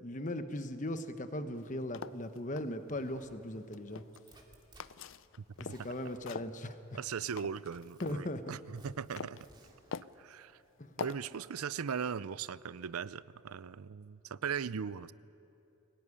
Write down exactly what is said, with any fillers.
L'humain le plus idiot serait capable d'ouvrir la, la poubelle, mais pas l'ours le plus intelligent. C'est quand même un challenge. Ah, c'est assez drôle quand même. Oui, mais je pense que c'est assez malin un ours, hein, quand même, de base. Euh, ça n'a pas l'air idiot. Hein.